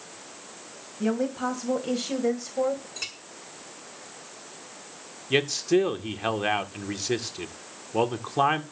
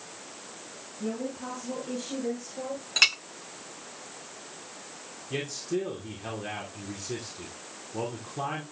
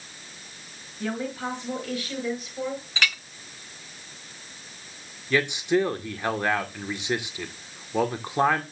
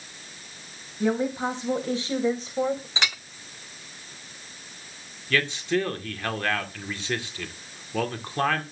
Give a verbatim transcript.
The only possible issue thenceforth. Yet still he held out and resisted, while the climb